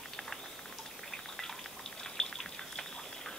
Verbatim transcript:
(no speech)